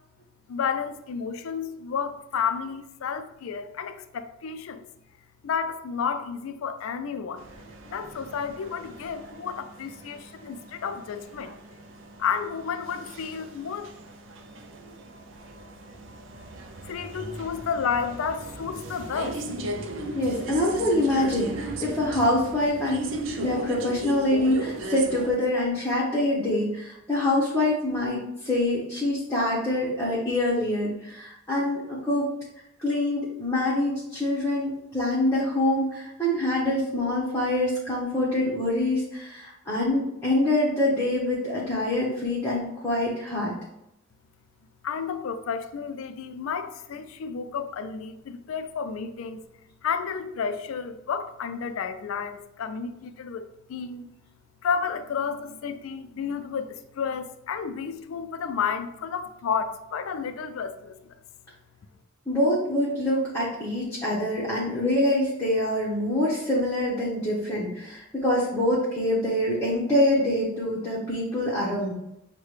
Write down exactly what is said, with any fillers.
Balance emotions, work, family, self care, and expectations. That is not easy for anyone. Then society would give more appreciation instead of judgment, and women would feel more free to choose the life that suits the Ladies best. and gentlemen, Yes, and this is the also Central Railway imagine if a announcement. housewife Please and ensure a that you professional keep all lady your sit personal. together and chat their day. The housewife might say she started uh, earlier and cooked, cleaned, managed children, planned the home, and handled small fires, comforted worries, and ended the day with a tired feet and quiet heart. And the professional lady might say she woke up early, prepared for meetings, handled pressure, worked under deadlines, communicated with team, traveled across the city, dealt with stress, and reached home with a mind full of thoughts but a little restlessness. Both would look at each other and realize they are more similar than different because both gave their entire day to the people around.